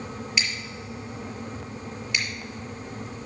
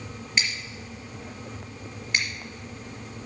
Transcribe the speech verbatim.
(no speech)